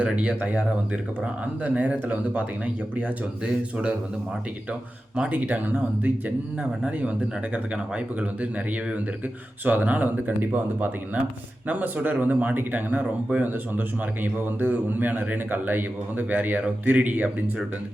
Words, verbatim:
ரெடியாக தயாராக வந்து இருக்க போகிறோம். அந்த நேரத்தில் வந்து பார்த்திங்கன்னா எப்படியாச்சும் வந்து சுடர் வந்து மாட்டிக்கிட்டோம் மாட்டிக்கிட்டாங்கன்னா வந்து என்ன வேணாலும் வந்து நடக்கிறதுக்கான வாய்ப்புகள் வந்து நிறையவே வந்துருக்கு. ஸோ அதனால் வந்து கண்டிப்பாக வந்து பார்த்திங்கன்னா நம்ம சுடர் வந்து மாட்டிக்கிட்டாங்கன்னா ரொம்பவே வந்து சந்தோஷமாக இருக்கும். இப்போ வந்து உண்மையான ரேணுகா அல்ல, இப்போ வந்து வேறு யாரோ திருடி அப்படின்னு சொல்லிட்டு வந்து